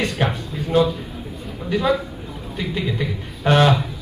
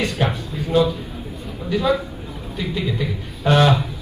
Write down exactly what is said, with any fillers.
This card. If not, this one, take, take it, take it. Uh,